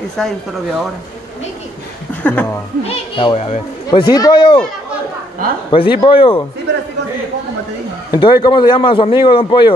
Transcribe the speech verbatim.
Esa yo solo veo ahora. No, la voy a ver. Pues sí, Pollo. ¿Ah? Pues sí, Pollo. Sí, pero estoy con como te dije. Entonces, ¿cómo se llama su amigo, don Pollo?